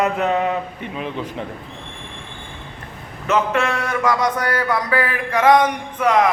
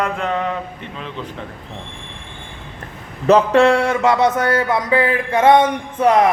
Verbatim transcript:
आज तीन वेळा घोषणा द्या. डॉक्टर बाबासाहेब आंबेडकरांचा